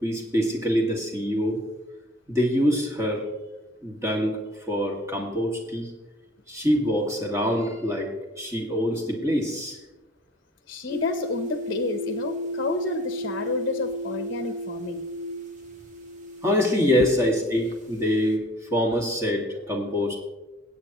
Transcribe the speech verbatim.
who is basically the C E O. They use her dung for compost tea. She walks around like she owns the place. She does own the place, you know. Cows are the shareholders of organic farming. Honestly, yes, I see. The farmers said compost.